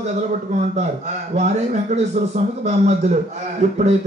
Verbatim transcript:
గదలు పట్టుకుని ఉంటారు వారే వెంకటేశ్వర స్వామికి బామ్మద్దులు. ఇప్పుడైతే